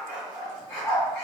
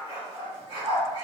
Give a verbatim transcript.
(no speech)